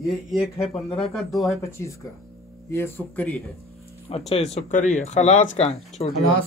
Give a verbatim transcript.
ये एक है पंद्रह का, दो है पच्चीस का। ये सुक्करी है। अच्छा, ये सुक्करी है। खलास कहाँ है? छोटी खलास